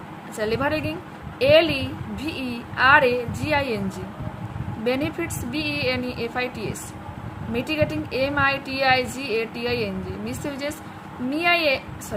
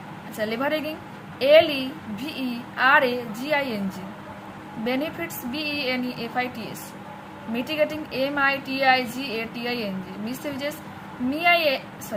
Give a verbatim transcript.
আচ্ছা লিভারেগিং, এল ই ভিই আর এ G I N G, benefits BE N E F I T S, mitigating M I T I G A T I N G, মিসইউজেস me I A